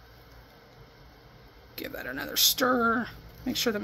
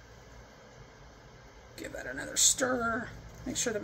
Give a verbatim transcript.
Give that another stir. Make sure the